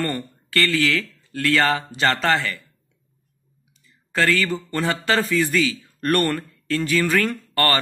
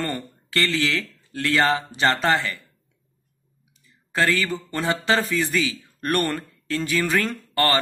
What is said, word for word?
के लिए लिया जाता है। करीब उनहत्तर फीसदी लोन इंजीनियरिंग और